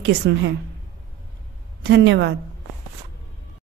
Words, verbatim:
किस्म है। धन्यवाद।